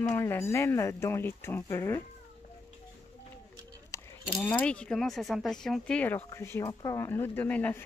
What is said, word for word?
La même dans les tons bleus. Il y a mon mari qui commence à s'impatienter alors que j'ai encore un autre domaine à faire.